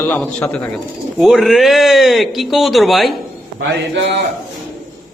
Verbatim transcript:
আমাদের সাথে থাকেন। ওরে কি কবুতর ভাই? ভাই এটা